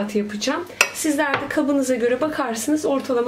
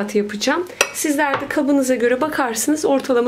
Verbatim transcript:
yapacağım. Sizler de kabınıza göre bakarsınız. Ortalama